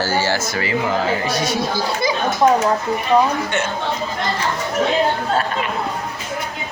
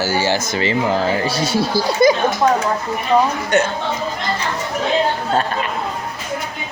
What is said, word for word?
Alias Raymar. Upar mo ako